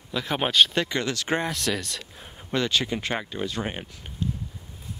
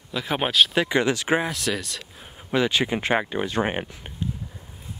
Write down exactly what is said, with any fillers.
Look how much thicker this grass is where the chicken tractor was ran.